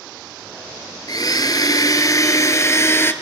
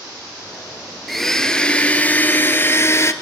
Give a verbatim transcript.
(no speech)